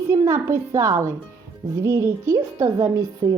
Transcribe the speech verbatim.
Вісім написали, звірі тісто замісили.